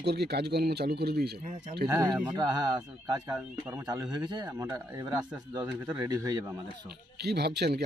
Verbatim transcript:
কি কাজকর্ম চালু করে দিয়েছে? হ্যাঁ মোটা হ্যাঁ কাজ কর্ম চালু হয়ে গেছে মোটা এবার আস্তে আস্তে দশ দিনের ভিতরে রেডি হয়ে যাবে আমাদের সব। কি ভাবছেন